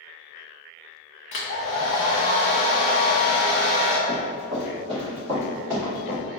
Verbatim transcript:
(no speech)